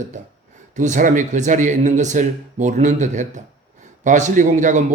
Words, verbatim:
두 사람이 그 자리에 있는 것을 모르는 듯 했다. 바실리 공작은